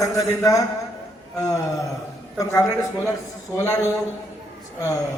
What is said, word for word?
ಸಂಘದಿಂದ Congress solar solar